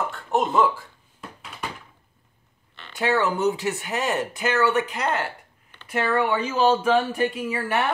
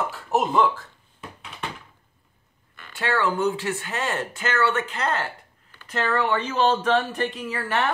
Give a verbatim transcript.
Oh, look. Taro moved his head. Taro the cat. Taro, are you all done taking your nap?